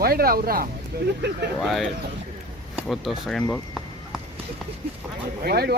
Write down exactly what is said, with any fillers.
Wide ra urra. Wide. Fourth or second ball. Wide.